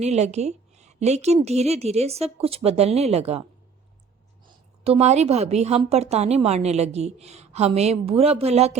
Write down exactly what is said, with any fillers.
लगे, लेकिन धीरे धीरे सब कुछ बदलने लगा। तुम्हारी भाभी हम पर ताने मारने लगी, हमें बुरा भला